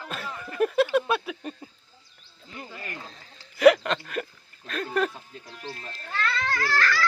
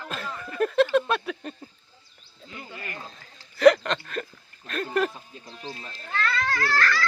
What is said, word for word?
Kontum, kontum,